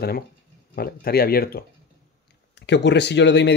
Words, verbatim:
tenemos, ¿vale? Estaría abierto. ¿Qué ocurre si yo le doy media